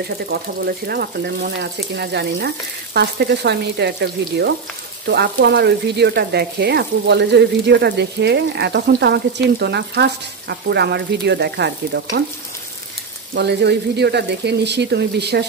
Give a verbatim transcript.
সাথে কথা বলেছিলাম, আপনাদের মনে আছে কিনা জানি না, পাঁচ থেকে ছয় মিনিটের একটা ভিডিও। তো আপু আমার ওই ভিডিওটা দেখে, আপু বলে যে ওই ভিডিওটা দেখে, তখন তো আমাকে চিনতো না, ফার্স্ট আপুর আমার ভিডিও দেখা আর কি, তখন বলে যে ওই ভিডিওটা দেখে নিশি তুমি বিশ্বাস